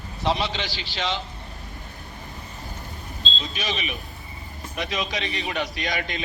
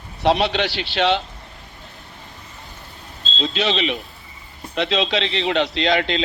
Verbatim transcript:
సమగ్ర శిక్ష ఉద్యోగులు ప్రతి ఒక్కరికి కూడా సిఆర్టీ